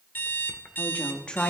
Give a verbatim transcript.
Ojo, try